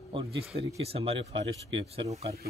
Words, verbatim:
और जिस तरीके से हमारे फॉरेस्ट के अफसर वो कारपेंटर